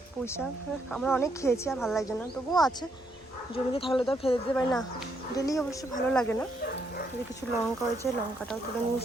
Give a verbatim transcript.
পুঁই শাক আমরা অনেক খেয়েছি আর ভালো লাগছে না, তবুও আছে। জমিতে থাকলে তো আর ফেলে দিতে পারি না, ডেলি অবশ্য ভালো লাগে না। কিছু লঙ্কা হয়েছে, লঙ্কাটাও তুলে নিয়ে